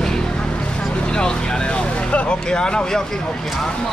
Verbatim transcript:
我行了哦。我行，那有要紧，我行。